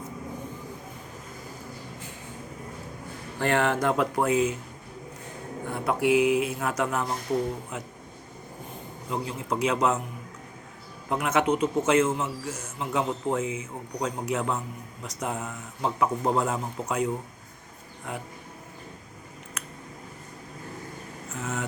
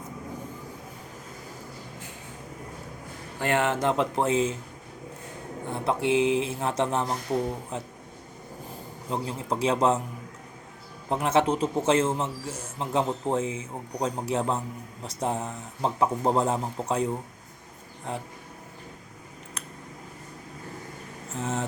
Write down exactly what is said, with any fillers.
Kaya dapat po ay uh, pakiingatan lamang po at huwag niyong ipagyabang. Pag nakatuto po kayo mag, manggamot po ay huwag po kayo magyabang, basta magpakumbaba lamang po kayo at uh,